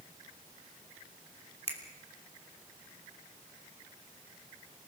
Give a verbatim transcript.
(no speech)